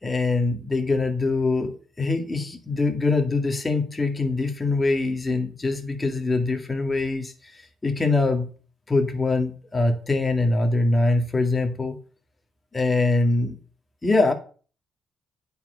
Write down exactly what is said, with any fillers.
and they're gonna do he, he, they're gonna do the same trick in different ways, and just because it's the different ways you cannot put one uh, ten and other nine, for example. And yeah,